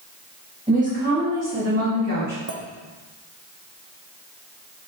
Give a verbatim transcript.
and is commonly said among the gaucho.